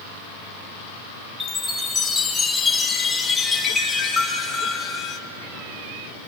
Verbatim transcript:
(no speech)